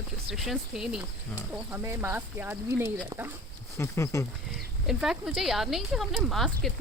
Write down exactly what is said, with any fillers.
Restrictions थे नहीं तो हमें मास्क याद भी नहीं रहता। इनफैक्ट मुझे याद नहीं कि हमने मास्क